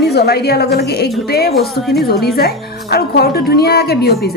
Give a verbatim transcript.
জ্বলাই দিয়াৰ লগে লগে এই গোটেই বস্তুখিনি জ্বলি যায় আৰু ঘৰটো ধুনীয়াকৈ বিয়পি যায়।